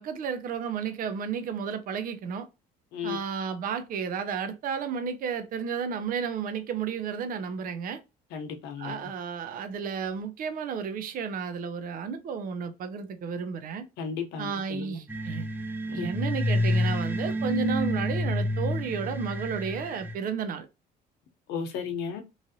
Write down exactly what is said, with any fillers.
பக்கத்துல இருக்கிறவங்க மன்னிக்க மன்னிக்க முதல்ல பழகிக்கணும். ஆ ம். பாக்கி ஏதாவது அடுத்த ஆள மன்னிக்க தெரிஞ்சா தான் நம்மளே நம்ம மன்னிக்க முடியுங்கிறத நான் நம்புறேங்க. அ கண்டிப்பாங்க. அ அதுல முக்கியமான ஒரு விஷயம் நான் அதுல ஒரு அனுபவம் ஒண்ணு பகிர்ந்துக்க விரும்புறேன். ஆ கண்டிப்பாங்க. சொல்லுங்க. ம். என்னன்னு கேட்டீங்கன்னா வந்து, கொஞ்ச நாள் முன்னாடி என்னோட தோழியோட மகளுடைய பிறந்த நாள். ஓ! சரிங்க.